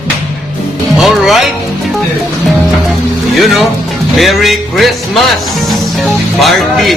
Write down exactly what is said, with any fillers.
Alright, you know, Merry Christmas party.